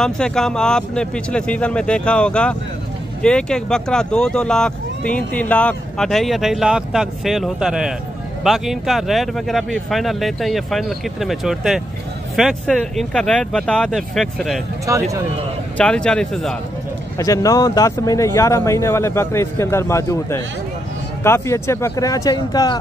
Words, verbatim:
कम से कम आपने पिछले सीजन में देखा होगा एक एक बकरा दो दो लाख तीन तीन लाख अढ़ाई अढ़ाई लाख तक सेल होता रहा है। बाकी इनका रेट वगैरह भी फाइनल लेते हैं, ये फाइनल कितने में छोड़ते हैं। फिक्स इनका रेट बता दें, फिक्स रेट चालीस चालीस हज़ार। अच्छा, नौ दस महीने ग्यारह महीने वाले बकरे इसके अंदर मौजूद हैं, काफ़ी अच्छे बकरे हैं। अच्छा, इनका